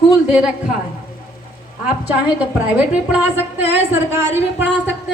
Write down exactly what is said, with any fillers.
School दे रखा है। आप चाहें तो प्राइवेट भी पढ़ा सकते हैं, सरकारी भी पढ़ा सकते हैं।